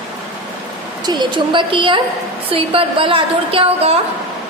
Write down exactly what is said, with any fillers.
चलिए चुंबकीय सुई पर बल आघूर्ण क्या होगा,